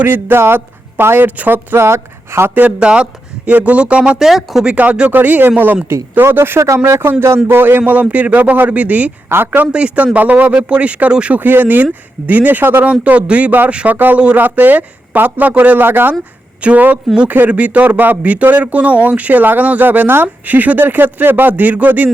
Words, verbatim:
শরীর দাঁত, পায়ের ছত্রাক, হাতের দাঁত এগুলো কমাতে খুবই কার্যকরী এই মলমটি। তো দর্শক, আমরা এখন জানবো এই মলমটির ব্যবহার বিধি। আক্রান্ত স্থান ভালোভাবে পরিষ্কার ও শুকিয়ে নিন। দিনে সাধারণত দুইবার সকাল ও রাতে পাতলা করে লাগান। চোখ, মুখের ভিতর বা ভিতরের কোনো অংশে লাগানো যাবে না। শিশুদের ক্ষেত্রে বা দীর্ঘদিন